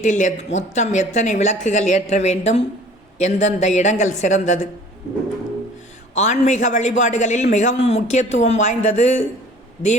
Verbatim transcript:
வீட்டில் எத் மொத்தம் எத்தனை விளக்குகள் ஏற்ற வேண்டும், எந்தெந்த இடங்கள் சிறந்தது? ஆன்மீக வழிபாடுகளில் மிகவும் முக்கியத்துவம் வாய்ந்தது தீப